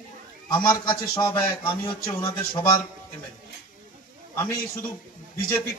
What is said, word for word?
আমার কাছে সব এক, আমি হচ্ছে ওনাদের সবার এমএলএ। আমি শুধু বিজেপি